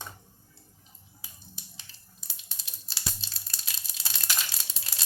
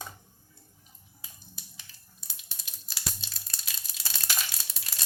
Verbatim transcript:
(no speech)